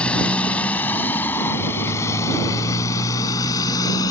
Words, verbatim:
(no speech)